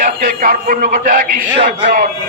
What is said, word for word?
আজকে কার্পণ্য করছে এক ঈশ্বর